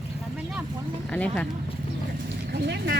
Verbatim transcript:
อันนี้ค่ะ